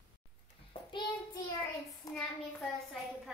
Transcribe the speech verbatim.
Be a dear and snap me a photo so I can post